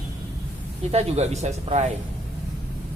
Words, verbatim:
Kita juga bisa spray.